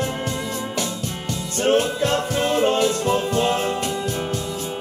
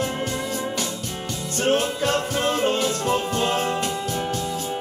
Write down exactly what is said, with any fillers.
Zuckerfroh als vor